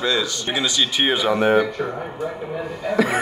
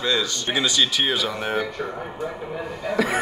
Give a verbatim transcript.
face. You're gonna see tears on there.